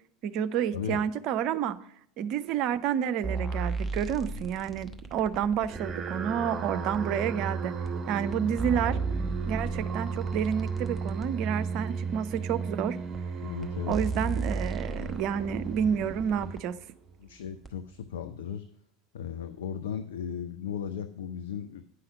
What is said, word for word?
Vücudu Tabii. ihtiyacı da var ama e, dizilerden nerelere geldik görüyor musun? Yani oradan başladı konu, oradan buraya geldi. Yani bu diziler gerçekten çok derinlikli bir konu. Girersen çıkması çok zor. O yüzden e, yani bilmiyorum ne yapacağız. Şey çok su kaldırır. Ee, oradan e, ne olacak bu bizim